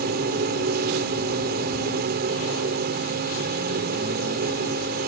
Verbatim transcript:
(no speech)